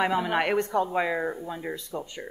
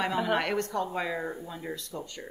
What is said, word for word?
My mom uh-huh. and I, it was called Wire Wonder Sculpture.